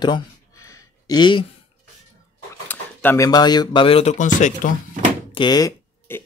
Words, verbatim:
Y también va a, va a haber otro concepto que